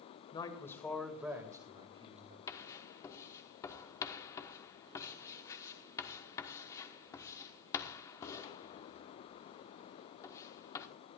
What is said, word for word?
Night was far advanced in that evening.